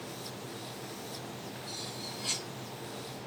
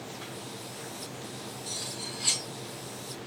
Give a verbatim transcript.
(no speech)